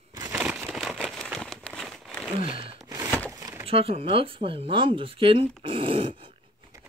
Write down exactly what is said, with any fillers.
Chocolate milk's my mom, just kidding.